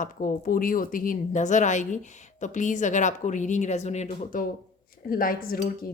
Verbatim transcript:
आपको पूरी होती ही नज़र आएगी। तो प्लीज़ अगर आपको रीडिंग रेजोनेट हो तो लाइक ज़रूर कीजिए।